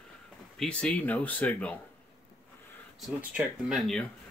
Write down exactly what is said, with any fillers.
P C, no signal. So let's check the menu.